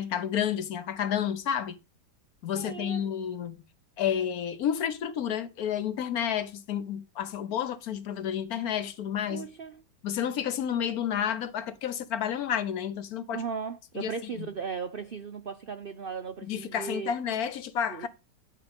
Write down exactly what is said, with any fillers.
mercado grande, assim, atacadão, sabe? Você tem é, infraestrutura, é, internet, você tem assim, boas opções de provedor de internet e tudo mais. Puxa. Você não fica assim no meio do nada, até porque você trabalha online, né? Então você não pode. Uhum. Eu preciso, assim, é, eu preciso, não posso ficar no meio do nada, não. Eu preciso de ficar de... sem internet, tipo, a